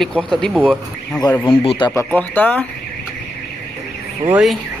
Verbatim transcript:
E corta de boa. Agora vamos botar pra cortar. Foi.